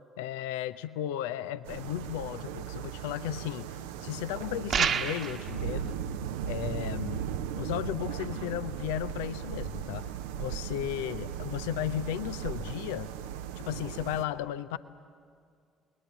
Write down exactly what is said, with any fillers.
É, tipo, é, é, é muito bom Automix. Eu vou te falar que assim, se você tá com preguiça de ler, eu te entendo. É, os audiobooks eles vieram, vieram pra isso mesmo, tá? Você, você vai vivendo o seu dia, tipo assim, você vai lá dar uma limpada